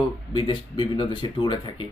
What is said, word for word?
বিদেশ বিভিন্ন দেশে ট্যুরে থাকি।